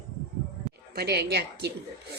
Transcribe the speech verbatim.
ปลาแดกอยากกิน